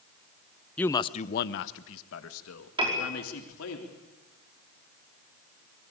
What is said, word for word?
You must do one masterpiece better still, that I may see plainly.